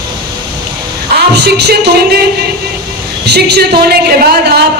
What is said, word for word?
आप शिक्षित होंगे, शिक्षित होने के बाद आप